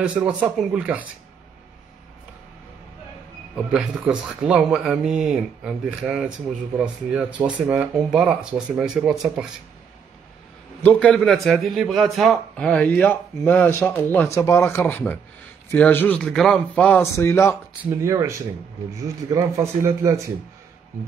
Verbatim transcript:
ياسر واتساب ونقول لك اختي ربي يحفظك ويرزقك اللهم امين. عندي خالتي موجود براسليات، تواصلي مع ام براء، تواصلي معايا سير واتساب اختي. دوكا البنات هذه اللي بغاتها ها هي ما شاء الله تبارك الرحمن، فيها جوج الغرام فاصله ثمانية وعشرين، جوج الغرام فاصله ثلاثين.